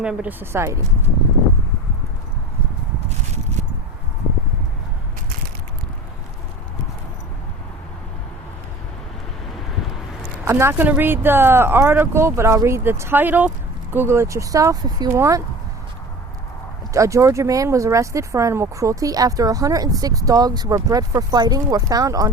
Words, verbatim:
Member to society. I'm not going to read the article, but I'll read the title. Google it yourself if you want. A Georgia man was arrested for animal cruelty after one hundred six dogs who were bred for fighting were found on